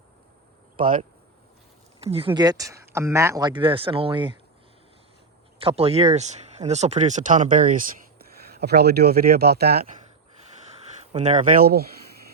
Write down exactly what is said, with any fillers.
But you can get a mat like this in only a couple of years, and this will produce a ton of berries. I'll probably do a video about that when they're available.